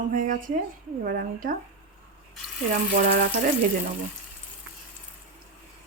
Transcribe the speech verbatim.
হয়ে গেছে। এবার আমি এটা এরকম বড়ার আকারে ভেজে নেব।